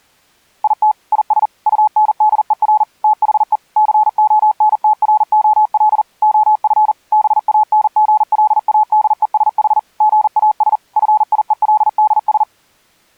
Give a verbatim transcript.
(no speech)